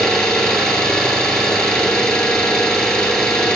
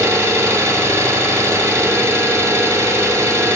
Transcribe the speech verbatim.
(no speech)